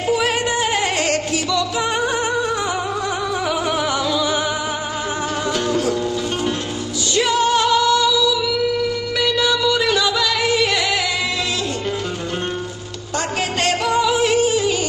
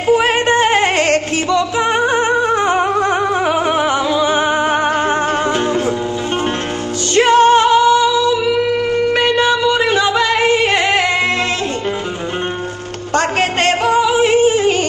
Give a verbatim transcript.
puede equivocar. Yo me enamoré una vez, ¿pa' qué te voy